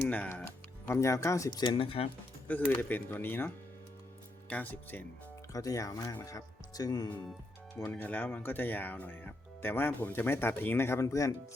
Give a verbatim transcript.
ความยาวเก้าสิบเซนนะครับก็คือจะเป็นตัวนี้เนาะเก้าสิบเซนเขาจะยาวมากนะครับซึ่งวนกันแล้วมันก็จะยาวหน่อยครับแต่ว่าผมจะไม่ตัดทิ้งนะครับเพื่อนๆ